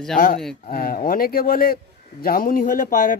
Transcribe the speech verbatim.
অনেকে বলে জামুনি হলে পায়রা